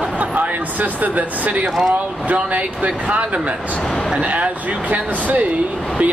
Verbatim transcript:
I insisted that City Hall donate the condiments, and as you can see,